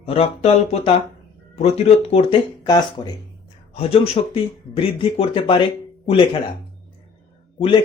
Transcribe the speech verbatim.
রক্তাল্পতা প্রতিরোধ করতে কাজ করে। হজম শক্তি বৃদ্ধি করতে পারে কুলেখাড়া। কুলে